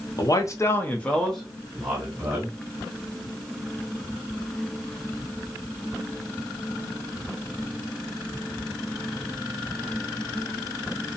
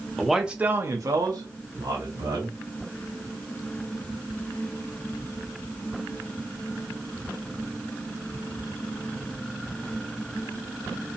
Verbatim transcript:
A white stallion, fellas, nodded Bud.